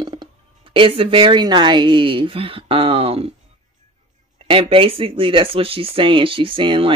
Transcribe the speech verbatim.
is very naive. Um, and basically that's what she's saying. She's saying like,